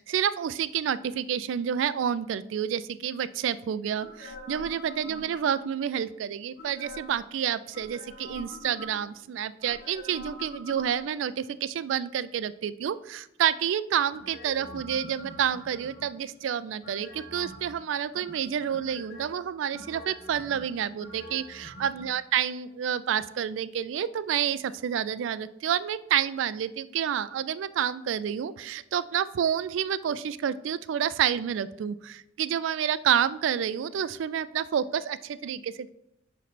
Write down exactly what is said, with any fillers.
सिर्फ़ उसी की नोटिफ़िकेशन जो है ऑन करती हूँ, जैसे कि व्हाट्सएप हो गया, जो मुझे पता है जो मेरे वर्क में भी हेल्प करेगी। पर जैसे बाकी ऐप्स हैं जैसे कि इंस्टाग्राम, स्नैपचैट, इन चीज़ों की जो है मैं नोटिफ़िकेशन बंद करके रख देती हूँ, ताकि ये काम की तरफ मुझे जब मैं काम कर रही हूँ तब डिस्टर्ब ना करे, क्योंकि उस पे हमारा कोई मेजर रोल नहीं होता। वो हमारे सिर्फ़ एक फन लविंग ऐप होते हैं कि अपना टाइम अ, पास करने के लिए, तो मैं ये सबसे ज़्यादा ध्यान रखती हूँ और मैं एक टाइम बाँध लेती हूँ कि हाँ, अगर मैं काम कर रही हूँ तो अपना फ़ोन ही मैं कोशिश करती हूँ थोड़ा साइड में रख दूँ, कि जब मैं मेरा काम कर रही हूँ तो उसमें मैं अपना फ़ोकस अच्छे तरीके से